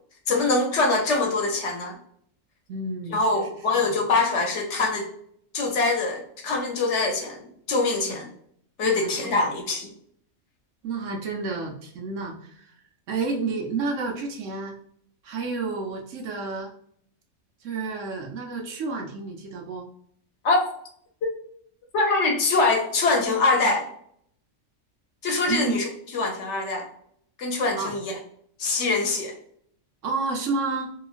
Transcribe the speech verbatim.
怎么能赚到这么多的钱呢？然嗯，确实后网友就扒出来是贪的救灾的抗震救灾的钱，救命钱，我就得天打雷劈。那还真的，天呐！哎，你那个之前还有，我记得就是那个曲婉婷，你记得不？啊，说她是曲婉曲婉婷二代，就说这个女嗯，生曲婉婷二代，跟曲婉婷一样吸人血。哦，是吗？